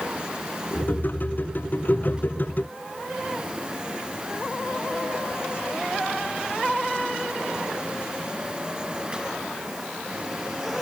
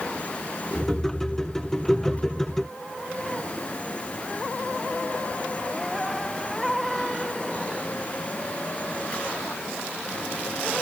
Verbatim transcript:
(no speech)